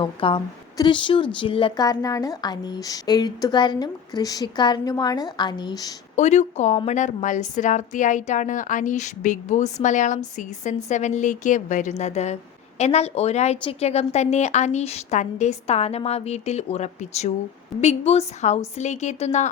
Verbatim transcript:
നോക്കാം. തൃശൂർ ജില്ലക്കാരനാണ് അനീഷ്. എഴുത്തുകാരനും കൃഷിക്കാരനുമാണ് അനീഷ്. ഒരു commoner മത്സരാർത്ഥിയായിട്ടാണ് Aneesh big boss Malayalam season സെവനിലേക്ക് വരുന്നത്. എന്നാൽ ഒരാഴ്ചയ്ക്കകം തന്നെ അനീഷ് തൻ്റെ സ്ഥാനം ആ വീട്ടിൽ ഉറപ്പിച്ചു. ബിഗ് ബോസ് ഹൗസിലേക്ക് എത്തുന്ന